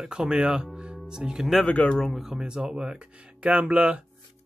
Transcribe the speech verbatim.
Komiya, so you can never go wrong with Komiya's artwork. Gambler,